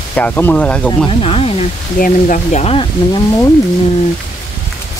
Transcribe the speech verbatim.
Trời có mưa lại rụng à. Nhỏ nhỏ này nè, về mình gọt vỏ, mình ngâm muối, mình